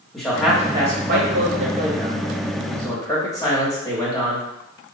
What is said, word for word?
We shall have to pass quite close to their playground." So in perfect silence they went on.